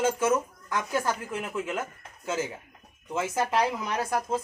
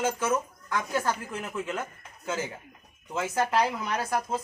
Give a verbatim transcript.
गलत करो, आपके साथ भी कोई ना कोई गलत करेगा। तो ऐसा टाइम हमारे साथ हो